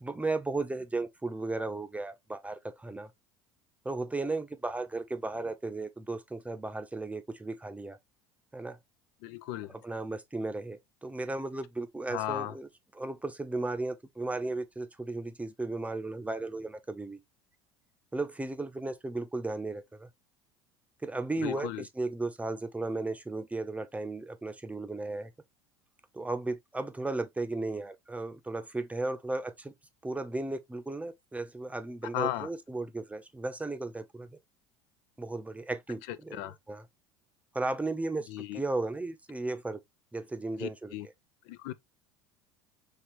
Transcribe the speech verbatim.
ब मैं बहुत जैसे जंक फूड वगैरह हो गया, बाहर का खाना और होता ही है ना कि बाहर घर के बाहर रहते थे, तो दोस्तों के साथ बाहर चले गए, कुछ भी खा लिया, है ना? बिल्कुल। अपना मस्ती में रहे। तो मेरा मतलब बिल्कुल ऐसा हाँ, और ऊपर से बीमारियाँ तो बीमारियाँ भी जैसे छोटी-छोटी चीज़ पे बीमार होना, वायरल हो जाना कभी भी। मतलब फिज़िकल फ़िटनेस पे बिल्कुल ध्यान नहीं रहता था। फिर अभी हुआ है बिल्कुल। पिछले एक दो साल से थोड़ा मैंने शुरू किया, थोड़ा टाइम अपना शेड्यूल बनाया है। तो अब भी अब थोड़ा लगता है कि नहीं यार अ, थोड़ा फिट है और थोड़ा अच्छे पूरा दिन एक बिल्कुल ना जैसे आदमी बंदा होता है हाँ, ना सुबह उठ के फ्रेश, वैसा निकलता है पूरा दिन। बहुत बढ़िया एक्टिव अच्छा, अच्छा। हाँ। और आपने भी ये महसूस जी, किया होगा ना इस ये फ़र्क जब से जिम जी, जॉइन शुरू जी। किया है? बिल्कुल।